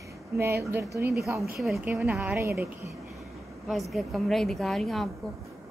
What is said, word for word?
मैं उधर तो नहीं दिखाऊंगी, बल्कि मैं नहा रही है, देखें बस कमरा ही दिखा रही हूँ आपको।